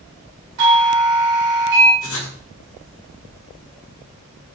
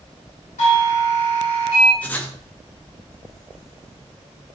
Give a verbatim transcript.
(no speech)